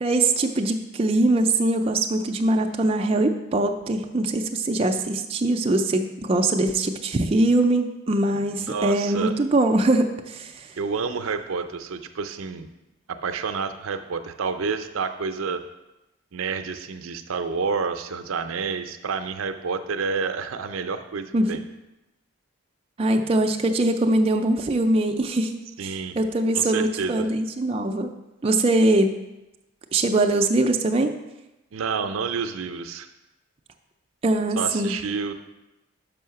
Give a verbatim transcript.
Para esse tipo de clima, assim, eu gosto muito de maratonar Harry Potter. Não sei se você já assistiu, se você gosta desse tipo de filme, mas é Nossa, muito bom. eu amo Harry Potter, eu sou tipo assim, apaixonado por Harry Potter. Talvez da coisa nerd assim de Star Wars, Senhor dos Anéis, pra mim Harry Potter é a melhor coisa que tem. Ah, então acho que eu te recomendei um bom filme aí. Sim, Eu também com sou muito fã certeza. desde nova. Você chegou a ler os livros também? Não, não li os livros, Ah, só sim. assisti.